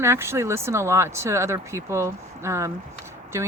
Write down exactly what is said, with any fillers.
actually listen a lot to other people um, doing